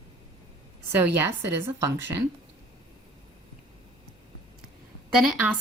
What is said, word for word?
So yes, it is a function. Then it asks